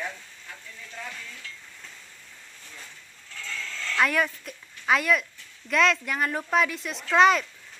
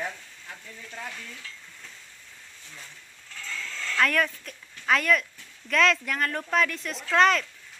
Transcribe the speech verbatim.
Ayo, ayo guys, jangan lupa di subscribe.